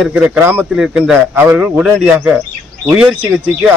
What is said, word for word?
இருக்கிற கிராமத்தில் இருக்கின்ற அவர்கள் உடனடியாக உயர் சிகிச்சைக்கு